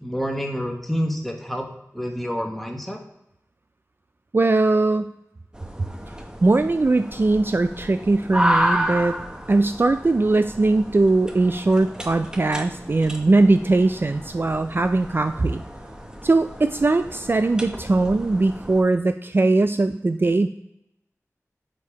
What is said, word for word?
Morning routines that help with your mindset? Well, morning routines are tricky for me, but I've started listening to a short podcast and meditations while having coffee. So it's like setting the tone before the chaos of the day.